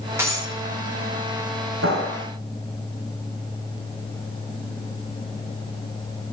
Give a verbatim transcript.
(no speech)